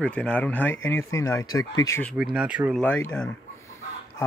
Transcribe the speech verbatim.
everything. I don't hide anything. I take pictures with natural light, and